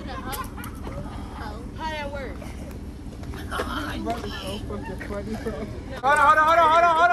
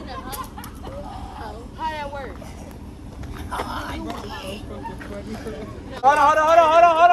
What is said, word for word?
How that work? Hold on, hold on, hold on, hold on, hold on.